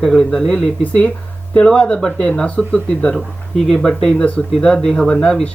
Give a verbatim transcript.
ಗಳಿಂದಲೇ ಲೇಪಿಸಿ ತೆಳುವಾದ ಬಟ್ಟೆಯನ್ನು ಸುತ್ತುತ್ತಿದ್ದರು. ಹೀಗೆ ಬಟ್ಟೆಯಿಂದ ಸುತ್ತಿದ ದೇಹವನ್ನು